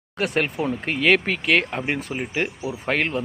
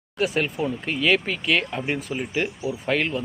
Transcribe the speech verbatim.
செல்ஃபோனுக்கு APK அப்படின்னு சொல்லிட்டு ஒரு ஃபைல் வந்து